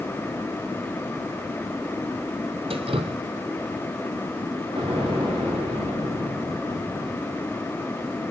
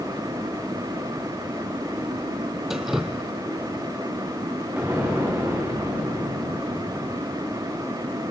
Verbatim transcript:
(no speech)